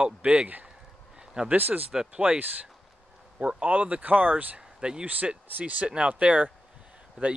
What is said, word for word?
Big. Now this is the place where all of the cars that you sit see sitting out there that